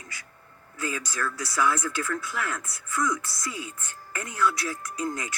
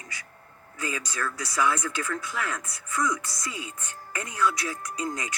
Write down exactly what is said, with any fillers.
They observed the size of different plants, fruits, seeds, any object in nature.